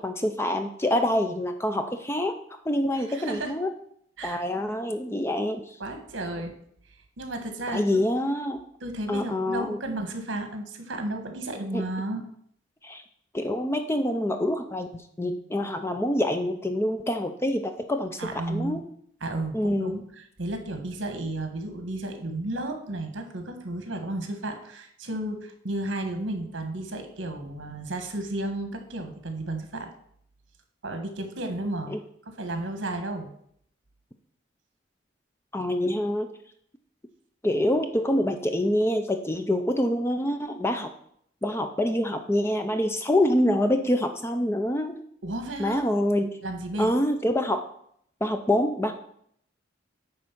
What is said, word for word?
bằng sư phạm, chứ ở đây là con học cái khác, không có liên quan gì tới cái này hết. Trời ơi, gì vậy? Quá trời. Nhưng mà thật ra Tại là vì á, tôi thấy ờ, bây giờ cũng đâu ờ, có cần bằng sư phạm, sư phạm đâu vẫn đi dạy được mà. kiểu mấy cái ngôn ngữ hoặc là gì, hoặc là muốn dạy một tiền lương cao một tí thì bà phải có bằng sư À ừ, phạm á. à ừ Ừ. cũng đúng. Đấy là kiểu đi dạy ờ, ví dụ đi dạy đứng lớp này các thứ các thứ thì phải có bằng sư phạm. Chứ như hai đứa mình toàn đi dạy kiểu ờ, gia sư riêng các kiểu thì cần gì bằng sư phạm. Gọi là đi kiếm tiền thôi mà, có phải làm lâu dài đâu. Ờ vậy ha. Kiểu tôi có một bà chị nha, bà chị ruột của tôi luôn á, bà học bà học bà đi du học nha, bà đi sáu năm rồi bà chưa học xong nữa. Ủa vậy Má á? ơi. Làm gì bên? ờ Kiểu bà học bà học bốn bà